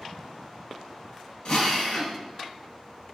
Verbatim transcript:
(no speech)